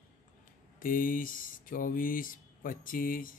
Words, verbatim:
तेईस, चौबीस, पच्चीस,